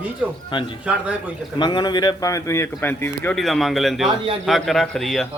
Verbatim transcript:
ਵੀਹ ਚੋਂ ਹਾਂਜੀ ਛੱਡਦਾ ਕੋਈ ਚੱਕਰ ਮੰਗਣ ਨੂੰ ਵੀਰੇ ਭਾਵੇਂ ਤੁਸੀਂ ਇੱਕ ਪੈਂਤੀ ਝੋਟੀ ਦਾ ਮੰਗ ਲੈਂਦੇ ਹੋ ਹੱਕ ਰੱਖਦੀ ਆ